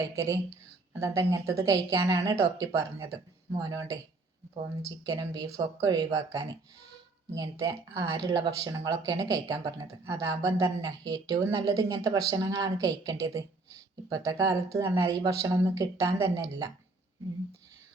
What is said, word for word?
കഴിക്കല്. അതെന്താ ഇങ്ങനത്തത് കഴിക്കാനാണ് ഡോക്ടർ പറഞ്ഞത് മോനോണ്ടേ. അപ്പം ചിക്കനും ബീഫും ഒക്കെ ഒഴിവാക്കാൻ ഇങ്ങനത്തെ ആരുള്ള ഭക്ഷണങ്ങളൊക്കെയാണ് കഴിക്കാൻ പറഞ്ഞത്. അതാകുമ്പോൾ എന്താ പറഞ്ഞാൽ ഏറ്റവും നല്ലത് ഇങ്ങനത്തെ ഭക്ഷണങ്ങളാണ് കഴിക്കേണ്ടത്. ഇപ്പോഴത്തെ കാലത്ത് പറഞ്ഞാൽ ഈ ഭക്ഷണമൊന്നും കിട്ടാൻ തന്നെ ഇല്ല.